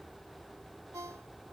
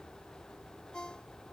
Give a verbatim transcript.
(no speech)